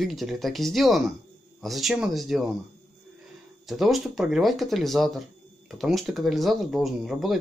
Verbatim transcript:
двигателе так и сделано. А зачем это сделано? Для того, чтобы прогревать катализатор. Потому что катализатор должен работать